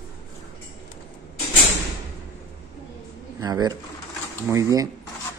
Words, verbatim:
A ver, muy bien.